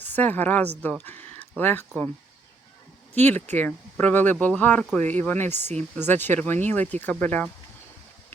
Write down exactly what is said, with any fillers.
Все гаразд, легко. Тільки провели болгаркою і вони всі зачервоніли, ті кабеля.